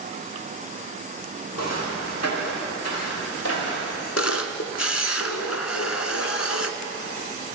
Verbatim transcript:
(no speech)